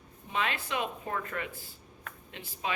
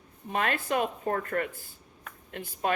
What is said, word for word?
My self-portraits inspire